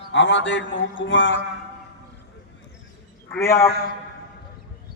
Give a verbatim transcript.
আমাদের মহকুমা ক্রিয়া